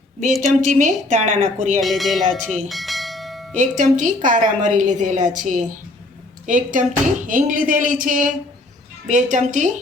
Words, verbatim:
બે ચમચી મેં ધાણાના કુરિયા લીધેલા છે, એક ચમચી કારા મરી લીધેલા છે, એક ચમચી હિંગ લીધેલી છે, બે ચમચી